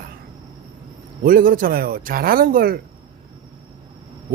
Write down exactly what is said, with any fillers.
원래 그렇잖아요. 잘하는 걸